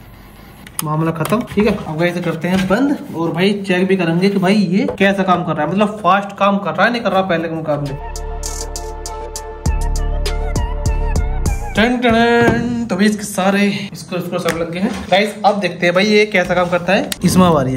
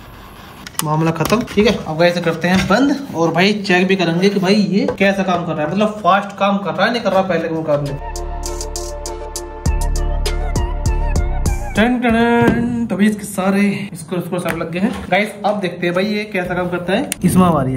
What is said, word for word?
मामला खत्म। ठीक है, अब ऐसे करते हैं बंद और भाई चेक भी करेंगे कि भाई ये कैसा काम कर रहा है, मतलब फास्ट काम कर रहा है नहीं कर रहा पहले के मुकाबले। टन टन, तो भाई इसके सारे इसको इसको सब लग गए हैं गाइस। अब देखते हैं भाई ये कैसा काम करता है। इसमें आ रही है